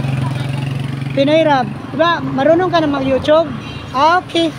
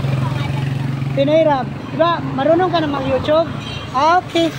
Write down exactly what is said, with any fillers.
Pinoy Rab. Diba, marunong ka na mag-YouTube? Okay.